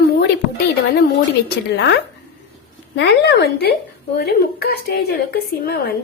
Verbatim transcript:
மூடி போட்டு இதை வந்து மூடி வச்சிடலாம். நல்லா வந்து ஒரு முக்கால் ஸ்டேஜ் அளவுக்கு சிம்மை வந்து